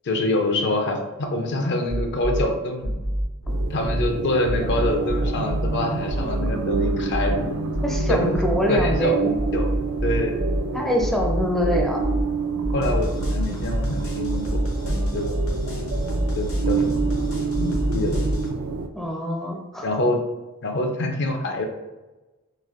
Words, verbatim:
就是有的时候还有，我们家还有那个高脚凳，他们就坐在那高脚凳上，对吧？还上面那个灯一开，那小酌两杯酒，对，太小资了呀。后来我从来没见过他那个工作，就就比较有意思。哦。然后，然后餐厅还有。